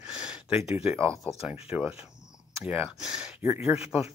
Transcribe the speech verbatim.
they do the awful things to us. Yeah, you're, you're supposed to